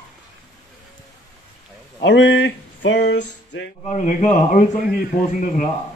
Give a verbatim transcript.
阿瑞 first， 阿瑞那个阿瑞整体波形的不啦。